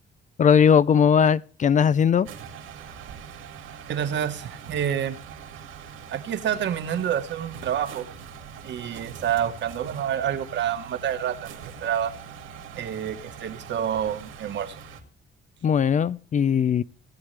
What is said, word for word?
Rodrigo, ¿cómo va? ¿Qué andas haciendo? ¿Qué tal estás? Eh, aquí estaba terminando de hacer un trabajo y estaba buscando, bueno, al- algo para matar el rato, porque esperaba eh, que esté listo mi almuerzo. Bueno, ¿y